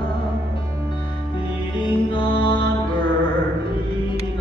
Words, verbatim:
leading onward.